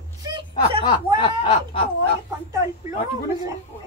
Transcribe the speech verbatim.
Sí, se fue, oye, con todo el plomo se fue.